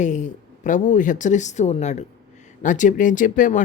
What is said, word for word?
ప్రభువు హెచ్చరిస్తూ ఉన్నాడు. నా చెప్పి నేను చెప్పే